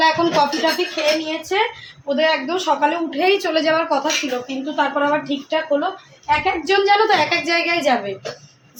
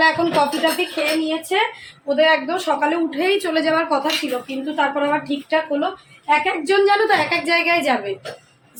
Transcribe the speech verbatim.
এখন coffee toffee খেয়ে নিয়েছে, ওদের একদম সকালে উঠেই চলে যাওয়ার কথা ছিল, কিন্তু তারপর আবার ঠিকঠাক হলো। এক একজন জানো তো এক এক জায়গায় যাবে,